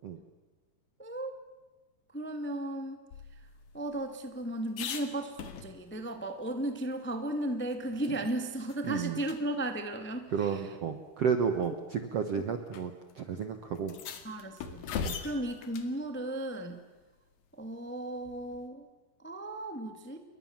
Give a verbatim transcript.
응. 어? 그러면 어, 나 지금 완전 미궁에 빠졌어, 갑자기. 내가 막 어느 길로 가고 있는데 그 길이 아니었어. 나 다시 음. 뒤로 돌아가야 돼, 그러면. 그럼 어 그래도 어 지금까지 해왔던 거 잘 생각하고. 아, 알았어. 그럼 이 동물은 어, 아, 뭐지?